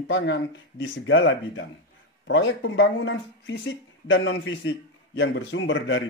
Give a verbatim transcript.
pangan di segala bidang, proyek pembangunan fisik dan non-fisik yang bersumber dari